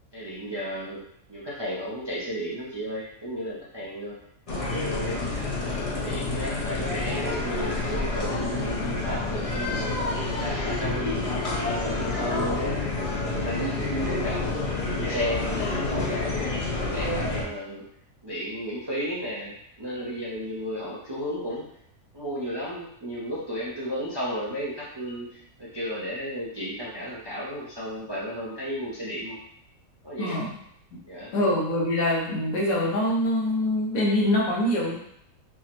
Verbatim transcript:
Xe điện giờ nhiều khách hàng họ cũng chạy xe điện lắm chị ơi, giống như là khách hàng luôn. Điện miễn phí nè, nên là bây giờ nhiều người họ xu hướng cũng mua nhiều lắm. Nhiều lúc tụi em tư vấn xong rồi mấy khách kêu là để chị tham khảo tham khảo xong vài ba hôm thấy mua xe điện không? Có gì không? Dạ. Ừ, bởi vì là bây giờ nó, nó bên Vin nó có nhiều